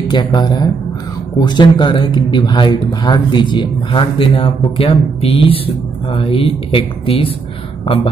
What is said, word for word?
क्या कह रहा है, क्वेश्चन कह रहा है कि डिवाइड भाग दीजिए, भाग देना आपको क्या बीस बाई इकतीस। अब